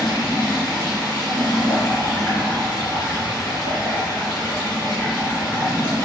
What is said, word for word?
(no speech)